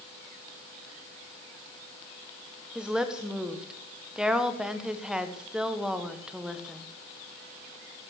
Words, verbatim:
His lips moved. Darrell bent his head still lower to listen.